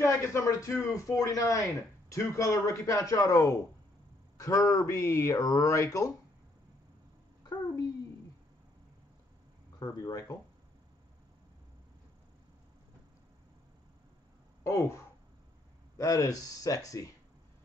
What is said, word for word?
Jackets number two forty-nine, two-color rookie patch auto, Kirby Reichel. Kirby. Kirby Reichel. Oh, that is sexy.